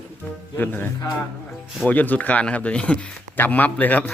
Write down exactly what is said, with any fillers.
ย่นเลยโอ้ย่นสุดคานนะครับตัวนี้จำมับเลยครับ